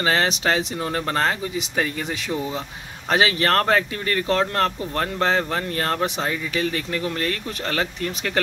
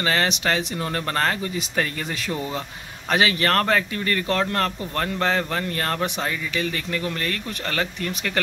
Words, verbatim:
नया स्टाइल्स इन्होंने बनाया, कुछ इस तरीके से शो होगा। अच्छा, यहाँ पर एक्टिविटी रिकॉर्ड में आपको वन बाय वन यहाँ पर सारी डिटेल देखने को मिलेगी। कुछ अलग थीम्स के